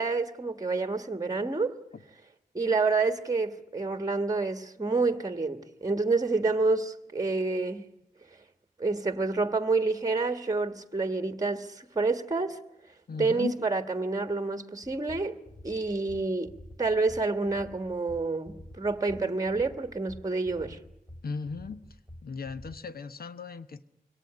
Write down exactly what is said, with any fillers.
es como que vayamos en verano y la verdad es que Orlando es muy caliente. Entonces necesitamos eh, este, pues, ropa muy ligera, shorts, playeritas frescas, tenis uh-huh. para caminar lo más posible y tal vez alguna como ropa impermeable porque nos puede llover. Uh-huh. Ya, entonces pensando en que